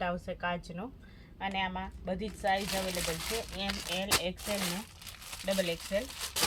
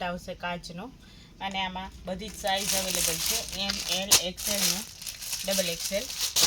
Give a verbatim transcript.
આવશે કાચનો, અને આમાં બધી જ સાઇઝ અવેલેબલ છે, એમ, એલ, એક્સેલ ને ડબલ એક્સેલ.